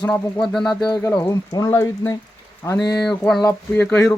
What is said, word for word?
आपण कोणत्या नातेवाईकाला होऊन फोन लावित नाही आणि कोणाला एकही